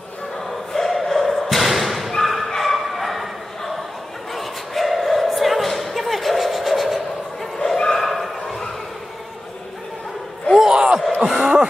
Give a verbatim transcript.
Oh!